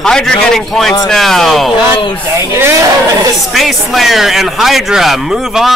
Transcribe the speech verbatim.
Hydra no, getting points uh, now. So yes. Space Slayer and Hydra move on.